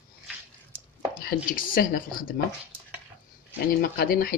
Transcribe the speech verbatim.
راح تجيك سهله في الخدمه، يعني المقادير راح